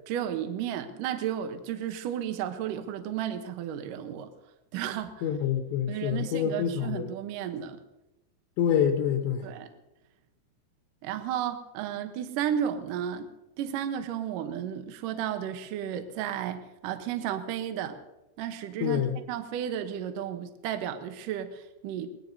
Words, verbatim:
只有一面，那只有就是书里、小说里或者动漫里才会有的人物，对吧？对对，是的，人的性说的格是很非常对。多面的。对对对。对，然后，嗯、第三种呢，第三个生物我们说到的是在啊、天上飞的，那实质上天对上飞的这个动物代表的是你